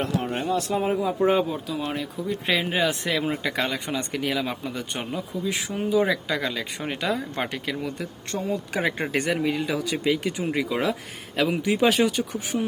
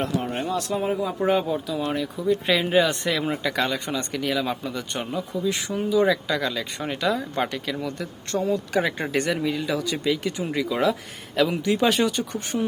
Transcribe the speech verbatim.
আসসালামু আলাইকুম আপুরা, বর্তমানে খুবই ট্রেন্ডে আছে এমন একটা কালেকশন আজকে নিয়ে এলাম আপনাদের জন্য। খুবই সুন্দর একটা কালেকশন, এটা বাটিকের মধ্যে চমৎকার একটা ডিজাইন, মিডিলটা হচ্ছে বেইকি চুনরি করা এবং দুই পাশে হচ্ছে খুব সুন্দর